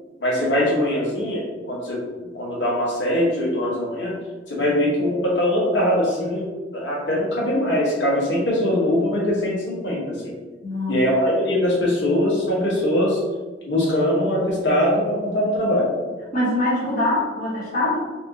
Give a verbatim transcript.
Mas você vai de manhãzinha, quando, você, quando dá umas sete, oito horas da manhã, você vai ver que o Uber tá lotado, assim, até não cabe mais. Cabe cem pessoas no Uber, vai ter cento e cinquenta, assim. E aí a Nossa. maioria das pessoas são pessoas buscando um atestado para voltar no trabalho. Mas o médico dá o atestado?